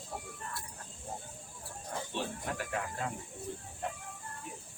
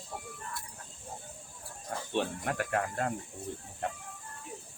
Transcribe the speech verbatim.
ส่วนมาตรการด้านโควิดนะครับ